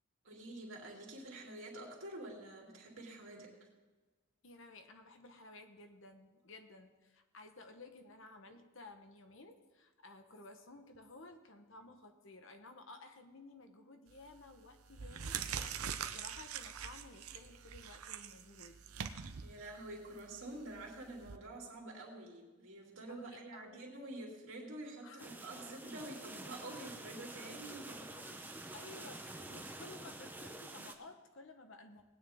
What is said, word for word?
قوليلي بقى ليكي في الحلويات اكتر ولا بتحبي الحوادق؟ يا رامي، انا بحب الحلويات جدا جدا. عايزه اقول لك ان انا عملت من يومين آه كرواسون كده، هو كان طعمه خطير. اي نعم، اه اخد مني مجهود ياما ووقت ياما، بس بصراحه كان الطعم يستاهل كل الوقت والمجهود. يا لهوي كرواسون ده، انا عارفه ان الموضوع صعب قوي، بيفضلوا بقى قوي قوي. يعجنوا ويفردوا ويحطوا طبقات زبده ويطبقوا ويفردوا تاني. ايوه، بس كل ما بتزيد الطبقات كل ما بقى الموضوع